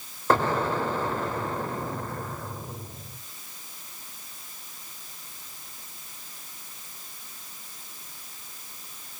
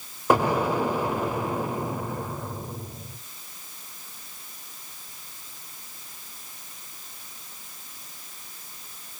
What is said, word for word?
(no speech)